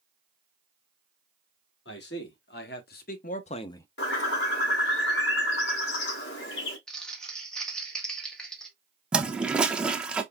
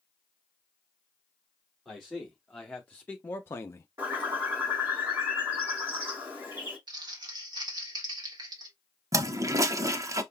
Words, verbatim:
I see. I have to speak more plainly.